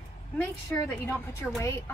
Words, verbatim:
Make sure that you don't put your weight